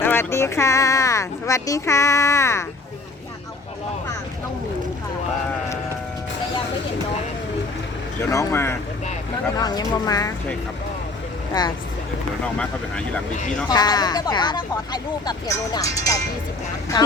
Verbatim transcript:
สวัสดีค่ะสวัสดีค่ะอยากเอาของมาฝากน้องหมูค่ะแต่ยังไม่เห็นน้องเลยเดี๋ยวน้องมาน้องยังมามาใช่ครับค่ะเดี๋ยวน้องมาเขาไปหาที่หลังเวทีเนาะค่ะจะบอกว่าถ้าขอถ่ายรูปกับเสียโนนอ่ะจ่ายยี่สิบนะ